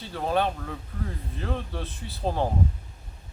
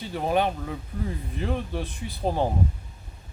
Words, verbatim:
devant l'arbre le plus vieux de Suisse romande.